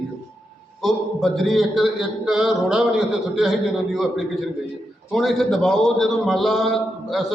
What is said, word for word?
ਉਹ ਬਜਰੀ ਇੱਕ ਇੱਕ ਰੋੜਾ ਵੀ ਨਹੀਂ ਉੱਥੇ ਸੁੱਟਿਆ ਸੀ ਜਦੋਂ ਦੀ ਉਹ ਐਪਲੀਕੇਸ਼ਨ ਗਈ ਹੈ। ਹੁਣ ਇੱਥੇ ਦਬਾਓ ਜਦੋਂ ਮੰਨ ਲਾ